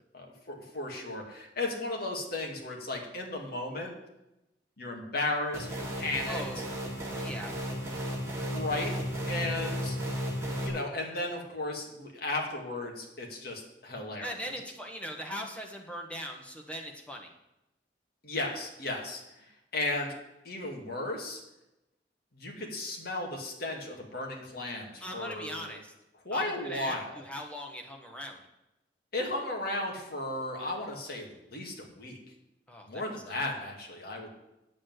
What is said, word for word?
Uh, for for sure. It's one of those things where it's like in the moment, you're embarrassed, you're panicked, Oh, yeah. right? And you know, and then of course afterwards, it's just And then it's hilarious. fu you know, the house hasn't burned down, so then it's funny. Yes, yes. And even worse, you could smell the stench of the burning clams I'm gonna be for honest. I quite was a gonna ask you while. how long it hung around. It hung around for, I wanna say, at least a week. Oh, that More than is that, actually, I would